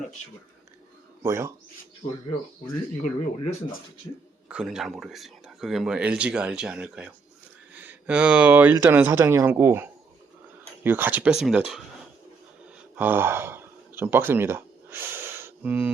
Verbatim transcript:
납치를. 뭐요? 이걸 왜 올려, 이걸 왜 올려서 놔뒀지? 그거는 잘 모르겠습니다. 그게 뭐 엘지가 알지 않을까요? 어, 일단은 사장님하고 이거 같이 뺐습니다. 아, 좀 빡셉니다. 음.